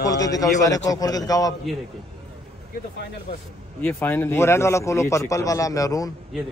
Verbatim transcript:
खोल के दिखाओ, सारे को खोल के दिखाओ आप। ये देखिए, ये तो फाइनल बस, ये फाइनल, वो रेड वाला खोलो, पर्पल वाला, मैरून, ये